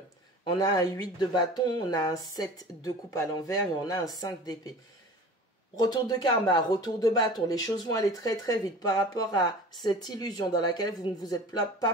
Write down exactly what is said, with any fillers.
On a un huit de bâton, on a un sept de coupe à l'envers et on a un cinq d'épée. Retour de karma, retour de bâton, les choses vont aller très très vite par rapport à cette illusion dans laquelle vous ne vous êtes pas